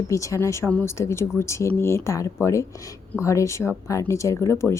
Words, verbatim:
বিছানা সমস্ত কিছু গুছিয়ে নিয়ে তারপরে ঘরের সব ফার্নিচারগুলো পরিষ্কার